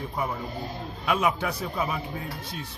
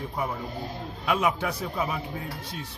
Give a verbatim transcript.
kwa abalogo Allah kutaseeko abantu b'ebikiiso